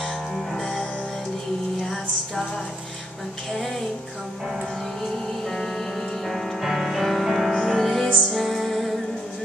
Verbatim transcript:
melody I start but can't complete. Listen.